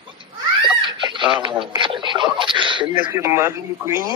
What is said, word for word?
Ah, ele é chamado de Queen.